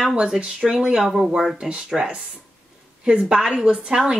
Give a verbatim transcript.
was extremely overworked and stressed. His body was telling